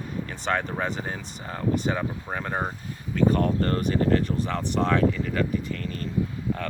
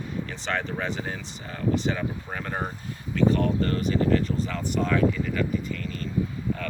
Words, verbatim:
inside the residence. Uh, we set up a perimeter. We called those individuals outside, ended up detaining uh,